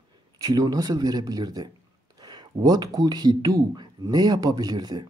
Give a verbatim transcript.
Kilo nasıl verebilirdi? What could he do? Ne yapabilirdi?